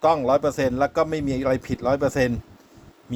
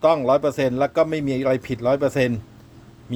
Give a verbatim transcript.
ต้อง ร้อยเปอร์เซ็นต์ แล้วก็ไม่มีอะไรผิด ร้อยเปอร์เซ็นต์